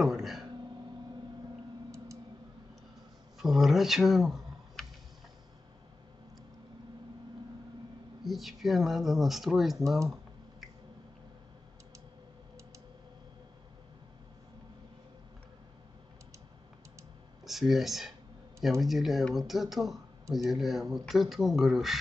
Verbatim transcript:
Поворачиваем. И теперь надо настроить нам связь. Я выделяю вот эту, выделяю вот эту, говорю